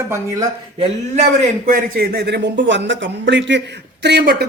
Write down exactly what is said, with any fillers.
ഭംഗിയുള്ള എല്ലാവരും എൻക്വയറി ചെയ്യുന്ന ഇതിന് മുമ്പ് വന്ന കംപ്ലീറ്റ് ഇത്രയും പെട്ടെന്ന്